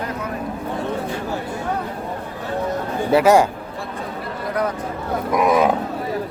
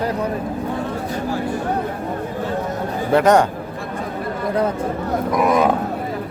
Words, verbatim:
বেটা